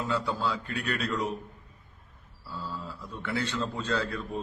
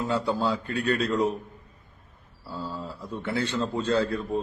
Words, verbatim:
ತಮ್ಮ ಕಿಡಿಗೇಡಿಗಳು ಅದು ಗಣೇಶನ ಪೂಜೆ ಆಗಿರಬಹುದು